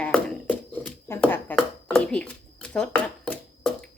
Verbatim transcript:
ขั้นผักกับตีพริกสดนะ